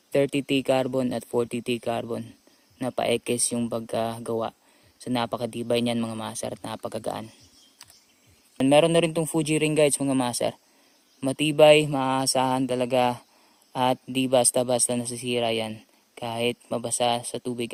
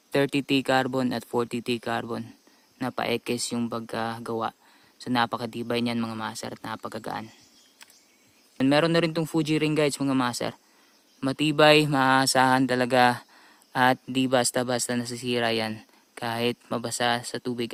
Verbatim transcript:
thirty T carbon at forty T carbon. Napa-ekes yung pagkagawa. So napakadibay niyan mga master at napakagaan. And meron na rin tong Fuji ring guides mga master. Matibay, maasahan talaga at di basta-basta nasisira yan kahit mabasa sa tubig.